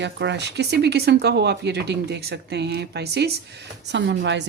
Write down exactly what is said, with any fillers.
या क्रश किसी भी किस्म का हो, आप ये रीडिंग देख सकते हैं पाइसेस। Sun moon rising